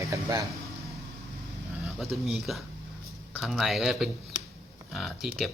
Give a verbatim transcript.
กันบ้างอ่าก็จะมีก็ข้างในก็จะเป็นอ่าที่เก็บ